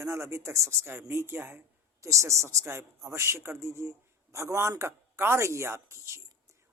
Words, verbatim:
Channel अभी तक subscribe नहीं किया है तो इसे सब्सक्राइब अवश्य कर दीजिए। भगवान का कार्य याद कीजिए।